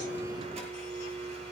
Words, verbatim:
(no speech)